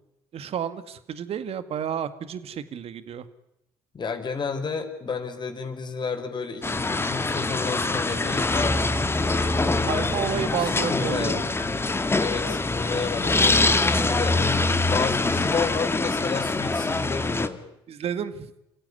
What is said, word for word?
E, Şu anlık sıkıcı değil ya. Bayağı akıcı bir şekilde gidiyor. Ya genelde ben izlediğim dizilerde böyle ikinci, üçüncü sezondan sonra bir artık hani Tayfa olayı baltalıyor. sıkılmaya, evet sıkılmaya başlıyorsun. Bir de bazı diziler var mesela sürekli sıkılabiliyor. İzledim.